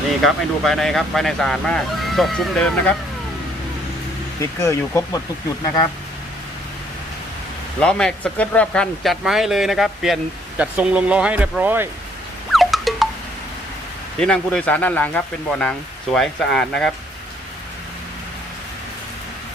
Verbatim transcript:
นี่ครับให้ดูภายในครับภายในสะอาดมากซอกซุ้มเดิมนะครับสติ๊กเกอร์อยู่ครบหมดทุกจุดนะครับล้อแม็กสเกิร์ตรอบคันจัดมาให้เลยนะครับเปลี่ยนจัดทรงลงล้อให้เรียบร้อยที่นั่งผู้โดยสารด้านหลังครับเป็นเบาะหนังสวยสะอาดนะครับ